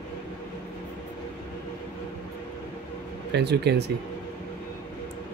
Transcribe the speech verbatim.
Friends, you can see